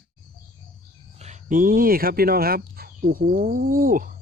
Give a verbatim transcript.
นี่ครับพี่น้องครับโอ้โห